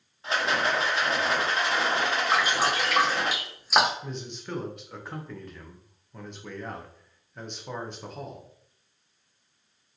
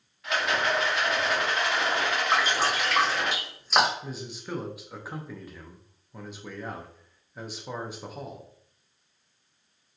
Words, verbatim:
Missus Phillips accompanied him, on his way out, as far as the hall.